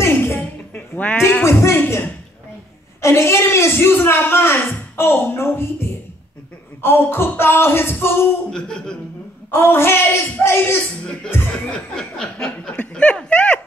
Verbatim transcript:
thinking. Wow. Deep with thinking. And the enemy is using our minds. Oh, no, he didn't. Oh, cooked all his food. Oh, had his babies.